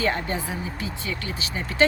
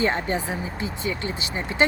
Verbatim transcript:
Все обязаны пить клеточное питание.